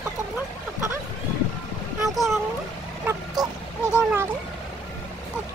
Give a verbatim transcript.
ಯಾಕಂದರೆ ಆ ಥರ ಹಾಗೆ ಒಂದು ಮತ್ತೆ ವಿಡಿಯೋ ಮಾಡಿ